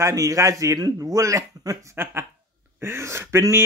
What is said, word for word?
ค่าหนี้ค่าสินวุ้นแล้วเป็นหนี้